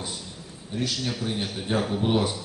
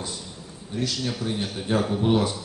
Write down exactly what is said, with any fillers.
Рішення прийнято. Дякую, будь ласка.